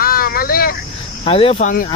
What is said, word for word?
మళ్ళీ అదే